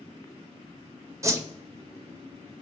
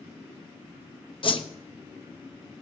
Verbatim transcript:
(no speech)